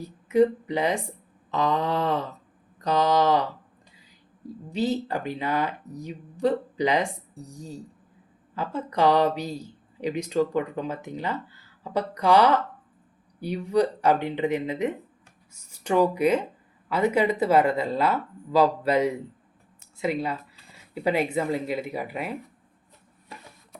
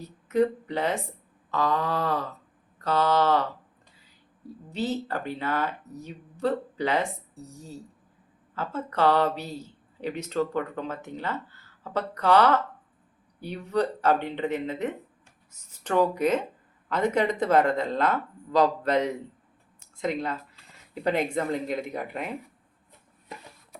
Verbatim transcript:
இக்கு ப்ளஸ் ஆ கா. வி அப்படின்னா இவ்வு ப்ளஸ் இ, அப்போ காவி. எப்படி ஸ்ட்ரோக் போட்டிருக்கோம் பார்த்தீங்களா? அப்போ கா இவ்வு அப்படின்றது என்னது? ஸ்ட்ரோக்கு. அதுக்கடுத்து வர்றதெல்லாம் வவ்வல். சரிங்களா? இப்போ நான் எக்ஸாம்பிள் இங்கே எழுதி காட்டுறேன்.